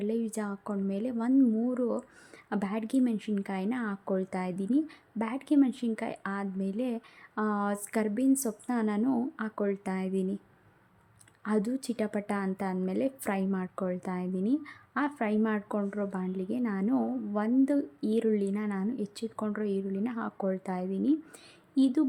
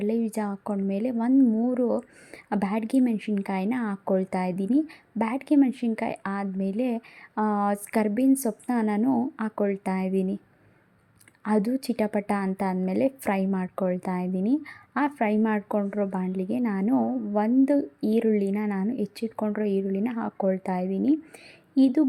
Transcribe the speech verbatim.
ಕಡಲೆ ಬೀಜ ಹಾಕ್ಕೊಂಡ್ಮೇಲೆ ಒಂದು ಮೂರು ಬ್ಯಾಡಗಿ ಮೆಣಸಿನ್ಕಾಯಿನ ಹಾಕ್ಕೊಳ್ತಾ ಇದ್ದೀನಿ. ಬ್ಯಾಡಗಿ ಮೆಣಸಿನ್ಕಾಯಿ ಆದಮೇಲೆ ಕರ್ಬೇವಿನ ಸೊಪ್ಪನ್ನ ನಾನು ಹಾಕ್ಕೊಳ್ತಾ ಇದ್ದೀನಿ. ಅದು ಚಿಟಪಟ ಅಂತ ಅಂದಮೇಲೆ ಫ್ರೈ ಮಾಡ್ಕೊಳ್ತಾ ಇದ್ದೀನಿ. ಆ ಫ್ರೈ ಮಾಡ್ಕೊಂಡಿರೋ ಬಾಣಲಿಗೆ ನಾನು ಒಂದು ಈರುಳ್ಳಿನ ನಾನು ಹೆಚ್ಚಿಟ್ಕೊಂಡಿರೋ ಈರುಳ್ಳಿನ ಹಾಕ್ಕೊಳ್ತಾ ಇದ್ದೀನಿ. ಇದು